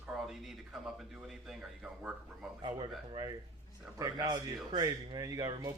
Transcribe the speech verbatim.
Carl, do you need to come up and do anything, or are you going to work remotely? I work from right here. So, bro, technology is crazy, man. You got remote